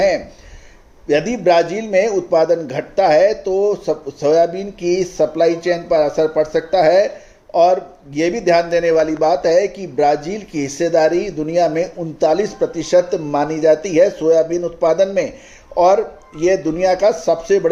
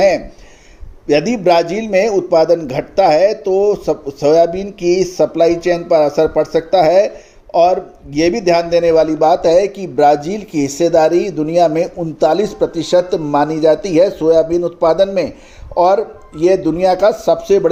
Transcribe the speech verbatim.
है। यदि ब्राज़ील में उत्पादन घटता है तो सोयाबीन की सप्लाई चेन पर असर पड़ सकता है। और ये भी ध्यान देने वाली बात है कि ब्राज़ील की हिस्सेदारी दुनिया में उनतालीस प्रतिशत मानी जाती है सोयाबीन उत्पादन में, और ये दुनिया का सबसे बड़ा